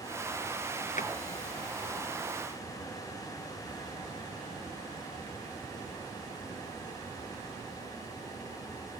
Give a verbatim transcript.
(no speech)